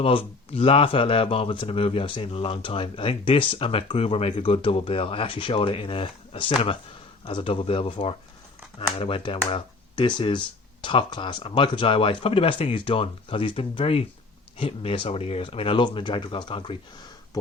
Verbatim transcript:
the most laugh out loud moments in a movie I've seen in a long time. I think this and MacGruber make a good double bill. I actually showed it in a, a cinema as a double bill before, and it went down well. This is top class, and Michael Jai White, probably the best thing he's done, because he's been very hit and miss over the years. I mean, I love him in Dragged Across Concrete,